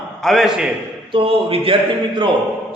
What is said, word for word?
આવે છે. તો વિદ્યાર્થી મિત્રો